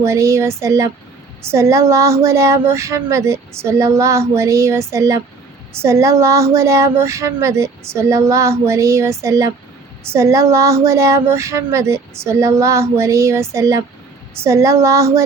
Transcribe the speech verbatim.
അലൈഹി വസല്ലം. സ്വല്ലല്ലാഹു അലാ മുഹമ്മദ് സ്വല്ലല്ലാഹു അലൈഹി വസല്ലം. സ്വല്ലല്ലാഹു അലാ മുഹമ്മദ് സ്വല്ലല്ലാഹു അലൈഹി വസല്ലം. സ്വല്ലല്ലാഹു അലാ മുഹമ്മദ് സ്വല്ലല്ലാഹു അലൈഹി വസല്ലം. സ്വല്ലല്ലാഹു